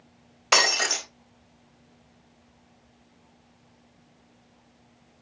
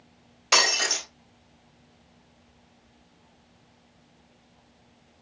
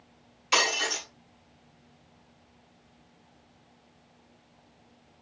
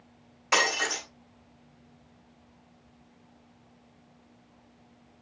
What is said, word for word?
(no speech)